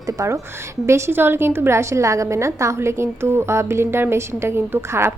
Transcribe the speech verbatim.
করতে পারো। বেশি জল কিন্তু ব্রাশে লাগাবে না, তাহলে কিন্তু ব্লেন্ডার মেশিনটা কিন্তু খারাপ